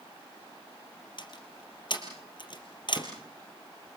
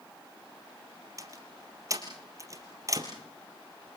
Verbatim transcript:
(no speech)